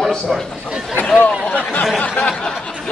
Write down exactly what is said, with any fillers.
Oh.